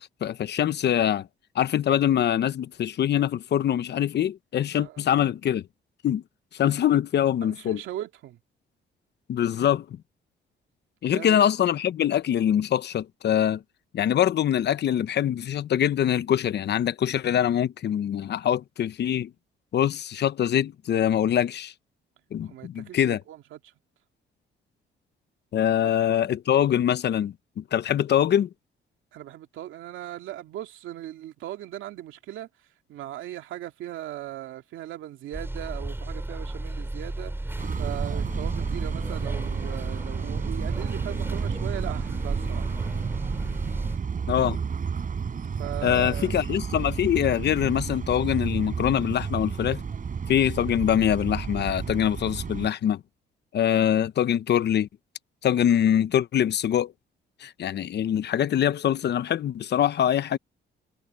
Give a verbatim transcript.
ف- فالشمس آه، عارف انت بدل ما ناس بتشويه هنا في الفرن ومش عارف ايه، هي الشمس عملت كده. الشمس عملت فيها أول من ش- الفرن. شويتهم. بالظبط. غير لا كده انا اصلا انا بحب الاكل المشطشط آه، يعني برضو من الاكل اللي بحب فيه شطه جدا الكشري. يعني عندك كشري ده انا ممكن احط فيه، بص، شطه زيت آه، ما اقولكش هو ما يتاكلش غير كده. هو مشطشط. آه الطواجن مثلا، انت بتحب الطواجن؟ انا بحب الطواجن. انا لا بص، أنا الطواجن ده انا عندي مشكله مع اي حاجه فيها فيها لبن زياده او في حاجه فيها بشاميل زياده. فالطواجن دي لو مثلا لو لو يعني اللي فيها المكرونه شويه لا هحبها الصراحه. اه. ف آه في ك- لسه ما في غير مثلا طواجن المكرونه باللحمه والفراخ. في طاجن باميه باللحمه، طاجن بطاطس باللحمه، آه طاجن تورلي، طاجن تورلي بالسجق. يعني الحاجات اللي هي بصلصه، انا بحب بصراحه اي حاجه